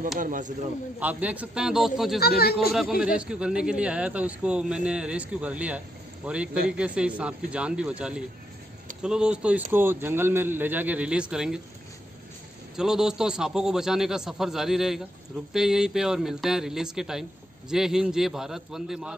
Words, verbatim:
आप देख सकते हैं दोस्तों, जिस बेबी कोबरा को मैं रेस्क्यू करने के लिए आया था उसको मैंने रेस्क्यू कर लिया है और एक तरीके से इस सांप की जान भी बचा ली है। चलो दोस्तों, इसको जंगल में ले जाके रिलीज़ करेंगे। चलो दोस्तों, सांपों को बचाने का सफ़र जारी रहेगा। रुकते हैं यहीं पे और मिलते हैं रिलीज़ के टाइम। जय हिंद, जय भारत, वंदे मातरम।